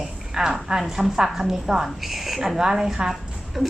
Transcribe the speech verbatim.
อ่าอ่านคำศัพท์คำนี้ก่อนอ่านว่าอะไรครับ